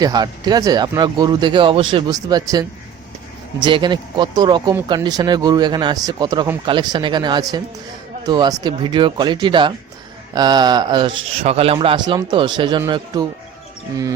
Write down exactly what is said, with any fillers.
একটি হাট, ঠিক আছে। আপনারা গরু দেখে অবশ্যই বুঝতে পারছেন যে এখানে কত রকম কন্ডিশনের গরু এখানে আসছে, কত রকম কালেকশান এখানে আছে। তো আজকে ভিডিওর কোয়ালিটিটা সকালে আমরা আসলাম তো সেজন্য একটু